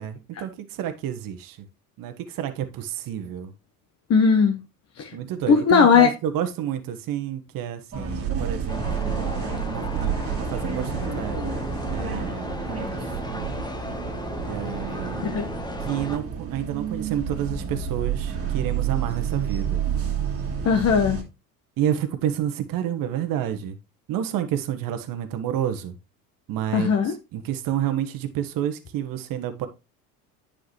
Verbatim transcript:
Então, o que que será que existe? Né? O que que será que é possível? Hum, É muito doido. por- E tem uma não, frase que é. eu gosto muito, assim, que é assim, por exemplo, uma, uma frase que eu gosto muito é, é, é, que não, co- ainda não conhecemos todas as pessoas que iremos amar nessa vida. Aham. E eu fico pensando assim, caramba, é verdade. Não só em questão de relacionamento amoroso, mas Aham. em questão realmente de pessoas que você ainda pode.